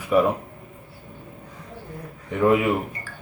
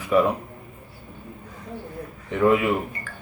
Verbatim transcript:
నమస్కారం. ఈరోజు